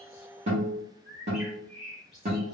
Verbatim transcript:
(no speech)